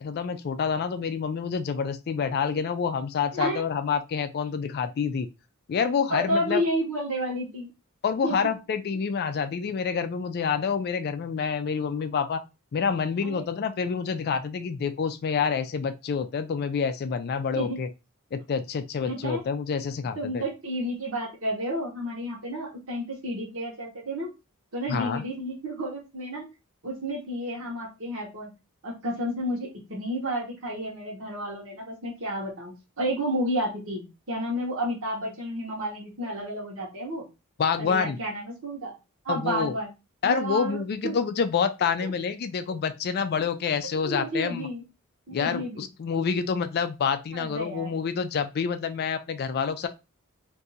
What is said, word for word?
ऐसा था, मैं छोटा था ना, तो मेरी मम्मी मुझे जबरदस्ती बैठाल के ना, वो हम साथ साथ हैं और हम आपके हैं कौन तो दिखाती थी यार। वो हाँ, हर तो मैं मतलब, यही बोलने वाली थी। और वो हर हफ्ते टीवी में आ जाती थी मेरे घर पे, मुझे याद है। वो मेरे घर में मैं, मेरी मम्मी पापा, मेरा मन भी नहीं होता था ना, फिर भी मुझे दिखाते थे कि देखो उसमें यार ऐसे बच्चे होते हैं, तुम्हें भी ऐसे बनना है बड़े होके, इतने अच्छे अच्छे बच्चे होते हैं, मुझे ऐसे सिखाते तुम थे। तो टीवी की बात कर रहे हो, हमारे यहाँ पे ना उस टाइम पे सीडी प्लेयर चलते थे ना, तो ना हाँ। डीवीडी थी और उसमें ना, उसमें थी ये हम आपके हैं कौन। और कसम से मुझे इतनी बार दिखाई है मेरे घर वालों ने ना, बस मैं क्या बताऊं। और एक वो मूवी आती थी, क्या नाम है वो, अमिताभ बच्चन और हेमा मालिनी, जिसमें अलग अलग हो जाते हैं वो। अरे यार बागवान। क्या नाम है उसका उनका। हाँ अब वो, बागवान। यार वो यार मूवी के तो मुझे बहुत ताने मिले कि देखो बच्चे ना बड़े होके ऐसे हो जाते जी हैं। जी जी यार जी जी। उस मूवी की तो मतलब बात ही ना करो। अरे वो यार मूवी तो जब भी मतलब मैं अपने घर वालों के साथ